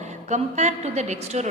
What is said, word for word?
compared to the dextrorotatory